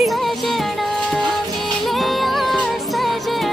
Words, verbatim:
सजना